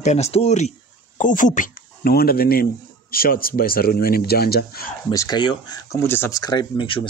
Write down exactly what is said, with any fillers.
Pena story kwa ufupi. No wonder the name Shots by Sarunyu ni mjanja. Umeshika hiyo. Kama uja subscribe, make sure